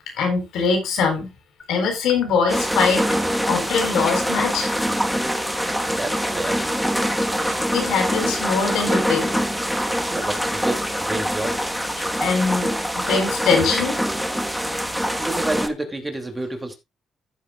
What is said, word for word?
and break some. Ever seen boys fight after a lost match? Yes, yes. It happens more than you think Yeah, but cricket brings joy and brings tension. because I believe the cricket is a beautiful